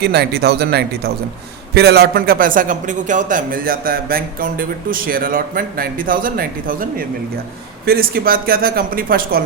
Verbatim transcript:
कि ninety thousand ninety thousand. फिर allotment का पैसा कंपनी को क्या होता है, मिल जाता है। Bank account debit to share allotment ninety thousand ninety thousand ये मिल गया। फिर इसके बाद क्या था, कंपनी फर्स्ट कॉल